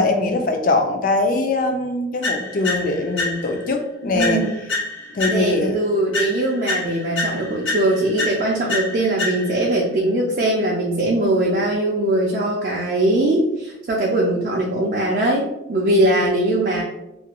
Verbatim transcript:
Em nghĩ là phải chọn cái cái hội trường để mình tổ chức nè. Thế thì từ nếu như mà để mà chọn được hội trường, chị nghĩ cái quan trọng đầu tiên là mình sẽ phải tính được xem là mình sẽ mời bao nhiêu người cho cái cho cái buổi mừng thọ này của ông bà đấy. Bởi vì là nếu như mà